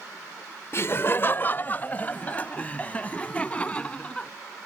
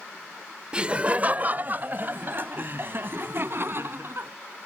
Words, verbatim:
(no speech)